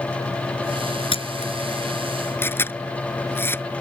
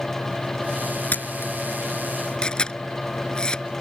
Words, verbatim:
(no speech)